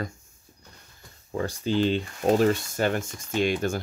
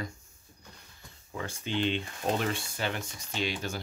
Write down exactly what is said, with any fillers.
whereas the older seven sixty-eight doesn't